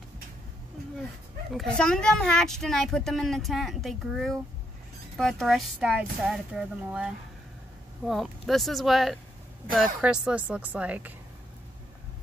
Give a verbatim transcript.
Okay. Some of them hatched and I put them in the tent. They grew, but the rest died, so I had to throw them away. Well, this is what the chrysalis looks like.